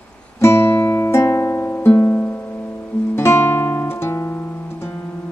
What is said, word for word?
(no speech)